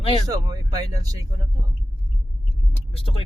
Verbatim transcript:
Ngayon, gusto mo, i-final say ko na to. Gusto ko